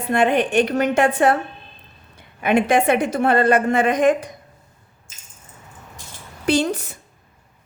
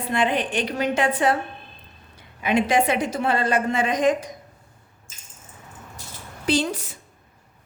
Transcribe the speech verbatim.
असणार आहे एक मिनिटाचा आणि त्यासाठी तुम्हाला लागणार आहेत पिन्स